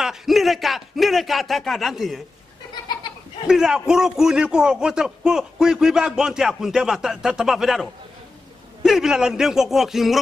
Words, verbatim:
nileka nileka taka danti bila kuruku ni ko ko ko ko ba gbonti akunte ma taba fedaro ni bila la nden ko ko ki